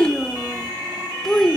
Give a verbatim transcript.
Puyo. Puyo.